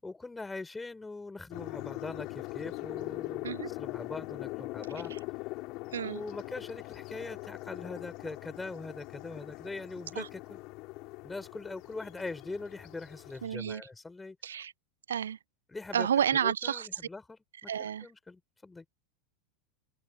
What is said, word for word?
وكنا عايشين ونخدموا مع بعضنا كيف كيف، اهم. ونوصلوا مع بعض وناكلوا مع بعض، إمم. وما كانش هذيك الحكاية تاع قال هذا ك كذا وهذا كذا وهذا كذا، يعني وبلاد صح. ككل الناس كل كل واحد عايش دينه، اللي يحب يروح يصلي في الجماعة جميل. يصلي، آه. اللي يحب آه، يروح هو أنا عن يحتفل هكا واللي يحب شخصي الآخر ما كاين آآ حتى مشكل، تفضّي.